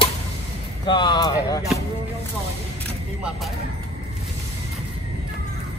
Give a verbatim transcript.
Trời ơi. Nhưng mà phải